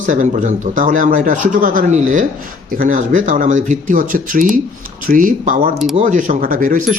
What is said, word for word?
Seven পর্যন্ত। তাহলে আমরা এটা সূচক আকারে নিলে এখানে আসবে, তাহলে আমাদের ভিত্তি হচ্ছে থ্রি, থ্রি পাওয়ার দিব যে সংখ্যাটা বের হয়েছে